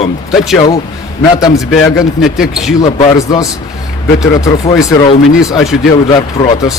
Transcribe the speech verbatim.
Tačiau metams bėgant ne tik žyla barzdos, bet ir atrofuojasi raumenys, ačiū Dievui dar protas